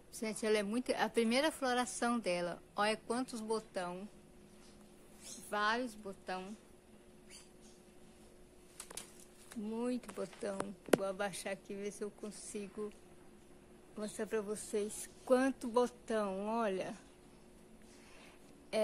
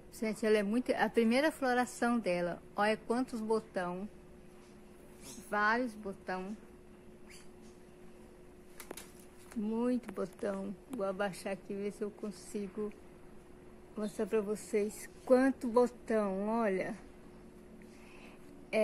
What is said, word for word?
Gente, ela é muito... A primeira floração dela, olha quantos botão. Vários botão. Muito botão. Vou abaixar aqui, ver se eu consigo mostrar pra vocês quanto botão, olha.